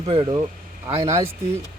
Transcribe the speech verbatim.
చనిపోయాడు. ఆయన ఆస్తి